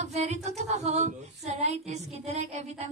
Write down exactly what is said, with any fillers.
Very totoo ako sa right is kidirect every time